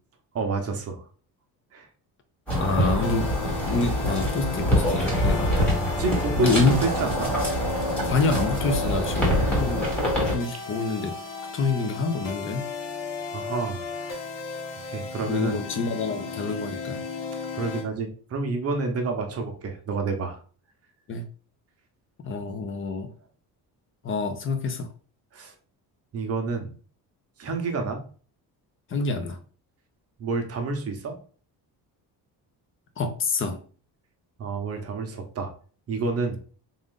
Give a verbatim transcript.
어, 맞았어. 아, 우리, 우리 아직 토스트 입고 있어. 지금 보고 있는데 했잖아. 아니야, 안 붙어 있어. 나 지금 보고 있는데 붙어 있는 게 하나도 없는데. 아하. 오케이, 그러면은 뭐 집마다 다른 거니까. 그러긴 하지. 그럼 이번에 내가 맞춰볼게. 너가 내봐. 그래? 어, 어, 생각했어. 이거는 향기가 나? 향기 안 나. 뭘 담을 수 있어? 없어. 아, 뭘 담을 수 없다. 이거는